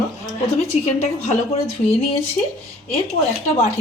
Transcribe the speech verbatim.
প্রথমে চিকেনটাকে ভালো করে ধুয়ে নিয়েছি, এরপর একটা বাটি